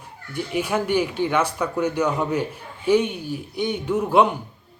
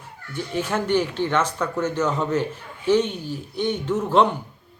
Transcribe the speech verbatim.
যে এখান দিয়ে একটি রাস্তা করে দেওয়া হবে এই এই দুর্গম